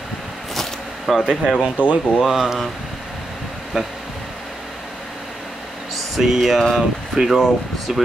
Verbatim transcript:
Rồi tiếp theo con túi của đây, si uh, Firo